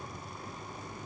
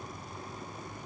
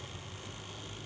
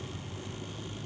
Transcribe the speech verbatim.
(no speech)